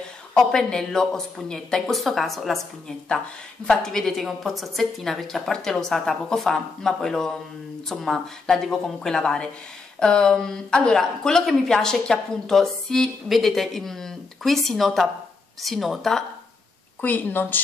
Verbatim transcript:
o pennello o spugnetta, in questo caso la spugnetta. Infatti vedete che è un po' zozzettina perché a parte l'ho usata poco fa, ma poi lo, insomma la devo comunque lavare. Um, allora, quello che mi piace è che appunto si, vedete, in, qui si nota, si nota, qui non